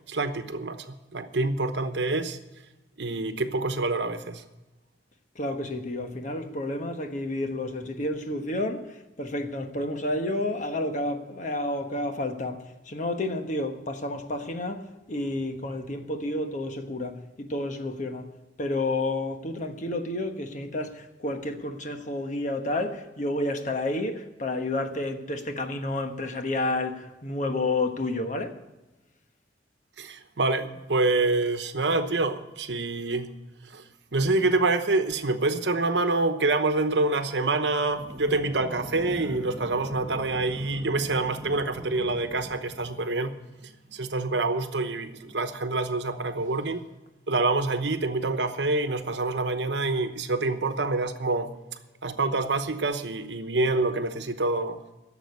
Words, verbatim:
Es la actitud, macho. La, qué importante es y qué poco se valora a veces. Claro que sí, tío. Al final los problemas hay que vivirlos. Si tienen solución, perfecto, nos ponemos a ello, haga lo que haga, lo que haga falta. Si no lo tienen, tío, pasamos página y con el tiempo, tío, todo se cura y todo se soluciona. Pero tú tranquilo, tío, que si necesitas cualquier consejo, guía o tal, yo voy a estar ahí para ayudarte en este camino empresarial nuevo tuyo, ¿vale? Vale, pues nada, tío, si... No sé si qué te parece, si me puedes echar una mano, quedamos dentro de una semana, yo te invito al café y nos pasamos una tarde ahí. Yo me sé, además tengo una cafetería al lado de casa que está súper bien, se está súper a gusto y la gente la suele usar para coworking. Total, vamos allí, te invito a un café y nos pasamos la mañana y si no te importa me das como las pautas básicas y, y bien lo que necesito